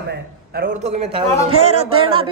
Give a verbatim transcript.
और औरतों को मैं था फिर देना